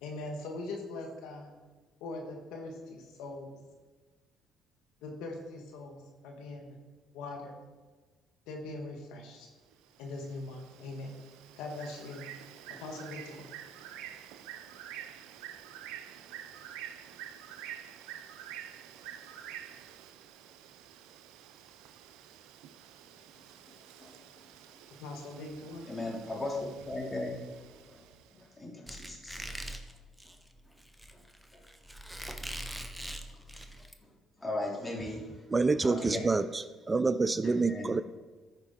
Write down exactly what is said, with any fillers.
Amen. So we just bless God for the thirsty souls. The thirsty souls are being watered. They're being refreshed in this new month. Amen. God bless you. Apostle Victor. Apostle Victor. Amen. Apostle Friday. Thank you, Jesus. All right, maybe. My network is bad. Another person, let me correct.